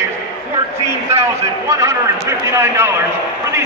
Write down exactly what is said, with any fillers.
fourteen thousand one hundred fifty-nine dollars for these